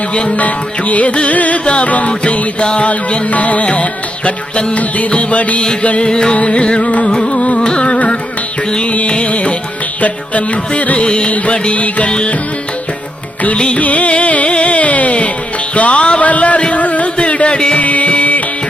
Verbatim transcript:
என்ன ஏது தவம் செய்தால் என்ன கட்டன் திருவடிகள் கட்டன் திருவடிகள் கிளியே காவலரில் திடடி